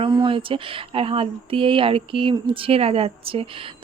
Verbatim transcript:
গরম হয়েছে আর হাত দিয়েই আর কি ছেঁড়া যাচ্ছে।